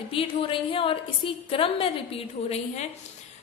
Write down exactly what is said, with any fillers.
Repeat हो रही हैं और इसी क्रम में रिपीट हो रही हैं।